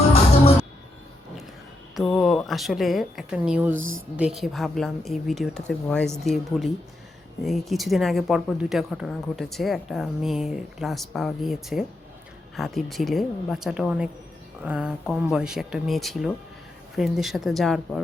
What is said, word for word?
তো আসলে একটা নিউজ দেখে ভাবলাম এই ভিডিওটাতে ভয়েস দিয়ে বলি। কিছুদিন আগে পরপর দুইটা ঘটনা ঘটেছে। একটা মেয়ের লাশ পাওয়া গিয়েছে হাতির ঝিলে। বাচ্চাটা অনেক কম বয়সী একটা মেয়ে ছিল। ফ্রেন্ডদের সাথে যাওয়ার পর